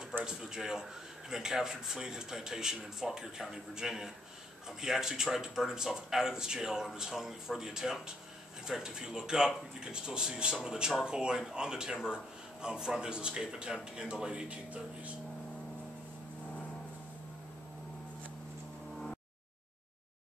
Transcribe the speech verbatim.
to Brentsville Jail, had been captured fleeing his plantation in Fauquier County, Virginia. Um, he actually tried to burn himself out of this jail and was hung for the attempt. In fact, if you look up, you can still see some of the charcoaling on the timber um, from his escape attempt in the late eighteen thirties.